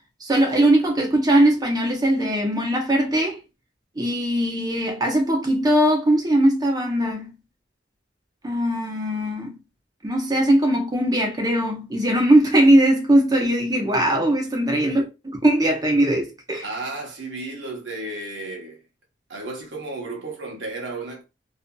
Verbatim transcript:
Solo, el único que he escuchado en español es el de Mon Laferte. Y hace poquito, ¿cómo se llama esta banda? Ah, no sé, hacen como cumbia, creo. Hicieron un Tiny Desk justo y yo dije, wow, me están trayendo cumbia Tiny Desk. Ah, sí vi los de algo así como Grupo Frontera, una